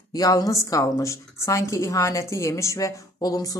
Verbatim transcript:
yalnız kalmış, sanki ihaneti yemiş ve olumsuz